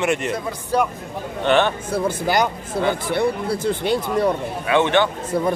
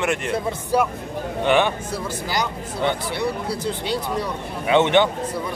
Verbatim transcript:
صفر ستة اه صفر سبعة صفر تسعود ثلاثة وسبعين ثمانية وأربعين عاودة